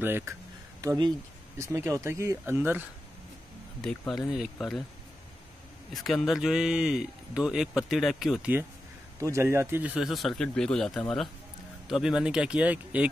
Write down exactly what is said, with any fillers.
Break. तो अभी इसमें क्या होता है कि अंदर देख पा रहे हैं नहीं देख पा रहे हैं, इसके अंदर जो है दो एक पत्ती टाइप की होती है तो जल जाती है, जिस वजह से सर्किट ब्रेक हो जाता है हमारा। तो अभी मैंने क्या किया है, एक